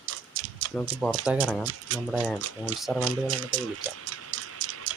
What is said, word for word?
നമുക്ക് പുറത്തേക്ക് ഇറങ്ങാം. നമ്മുടെ മോൺസ്റ്റർ വണ്ടികൾ അങ്ങോട്ട് വിളിക്കാം.